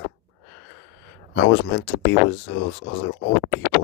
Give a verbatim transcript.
I was meant to be with those other old people.